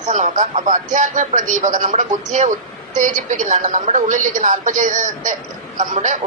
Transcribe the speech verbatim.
നോക്കാം. അപ്പൊ അധ്യാത്മ പ്രദീപകം നമ്മുടെ ബുദ്ധിയെ ഉത്തേജിപ്പിക്കുന്നുണ്ട്. നമ്മുടെ ഉള്ളിലിരിക്കുന്ന അല്പചൈതന്യത്തെ നമ്മുടെ